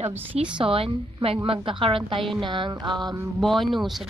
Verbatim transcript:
of season, mag magkakaroon tayo ng um, bonus